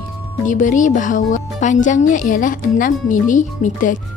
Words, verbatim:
diberi bahawa panjangnya ialah enam milimeter.